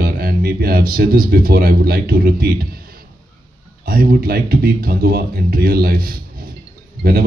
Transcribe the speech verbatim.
and maybe I have said this before, I would like to repeat. I would like to be Kanguva in real life. Whenever